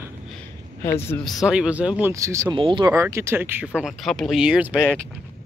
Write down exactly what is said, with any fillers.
has a slight resemblance to some older architecture from a couple of years back.